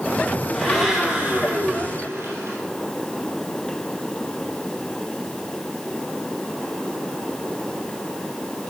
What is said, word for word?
(no speech)